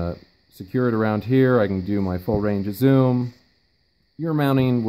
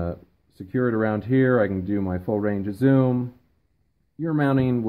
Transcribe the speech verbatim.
Uh, secure it around here. I can do my full range of zoom. You're mounting